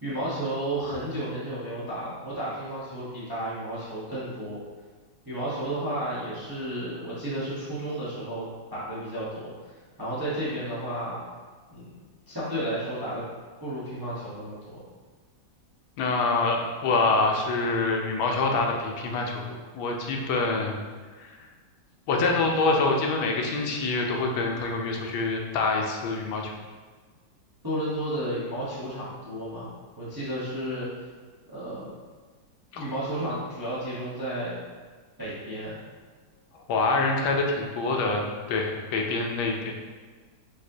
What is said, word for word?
羽毛球很久很久没有打了，我打乒乓球比打羽毛球更多。羽毛球的话也是，我记得是初中的时候打的比较多，然后在这边的话，嗯，相对来说打的不如乒乓球那么多。那我是羽毛球打的比乒乓球多，我基本我在多伦多的时候，基本每个星期都会跟朋友约出去打一次羽毛球。多伦多的羽毛球场多吗？我记得是，呃，羽毛球场主要集中在北边。华人开的挺多的，对，北边那边。